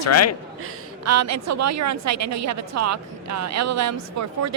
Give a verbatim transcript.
That's right. Um, and so while you're on site, I know you have a talk, uh, L L Ms for four